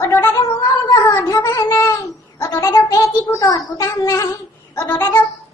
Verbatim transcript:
Odo dah mau ngomong ke hon, apa hanai? Odo dah do peti puton, putan nai. Odo dah do